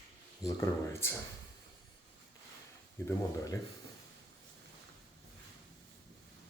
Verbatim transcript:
Закривається. Йдемо далі.